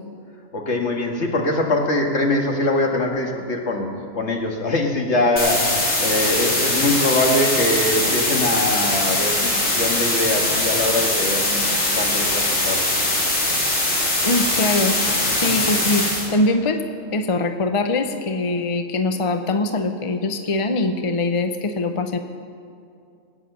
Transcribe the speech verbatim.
Ok, muy bien, sí, porque esa parte, créeme, eso sí la voy a tener que discutir con, con ellos. Ahí sí ya eh, es, es muy probable que empiecen a ver de ideas a la hora de que cambios resultados. Claro, sí, sí, sí. También pues eso, recordarles que, que nos adaptamos a lo que ellos quieran y que la idea es que se lo pasen